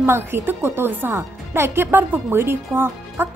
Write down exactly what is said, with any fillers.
mang khí tức của Tôn Giả. Đại kiếp bát vực mới đi qua, các